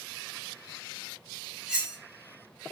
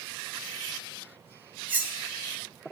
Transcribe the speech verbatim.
(no speech)